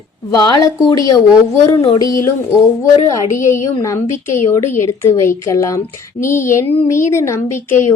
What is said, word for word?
வாழக்கூடிய ஒவ்வொரு நொடியிலும் ஒவ்வொரு அடியையும் நம்பிக்கையோடு எடுத்து வைக்கலாம். நீ என் மீது நம்பிக்கையோடு